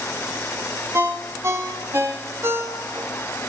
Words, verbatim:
(no speech)